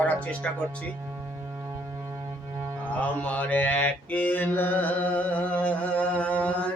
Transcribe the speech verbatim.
করার চেষ্টা করছি। আমার একলা